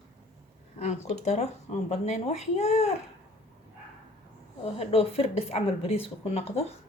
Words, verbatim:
aan ku daro aan badnayn wax yar oo hadhow firdhis camal bariiska ku noqdo